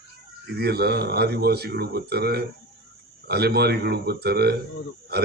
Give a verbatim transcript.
ಇದೆಯಲ್ಲ, ಆದಿವಾಸಿಗಳು ಬರ್ತಾರೆ, ಅಲೆಮಾರಿಗಳು ಬರ್ತಾರೆ.